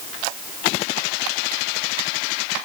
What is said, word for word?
(no speech)